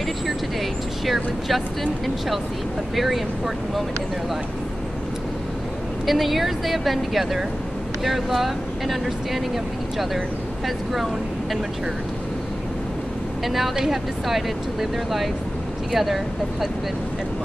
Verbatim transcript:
I'm excited here today to share with Justin and Chelsea a very important moment in their lives. In the years they have been together, their love and understanding of each other has grown and matured. And now they have decided to live their lives together as husband and wife.